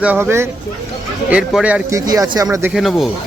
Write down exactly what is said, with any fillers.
দেওয়া হবে। এরপরে আর কি কি আছে আমরা দেখে নেব।